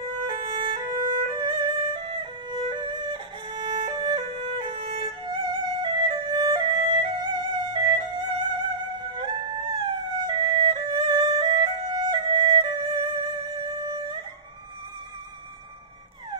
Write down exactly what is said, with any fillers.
(no speech)